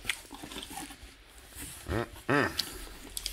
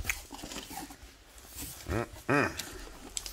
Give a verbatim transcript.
Mm-mm.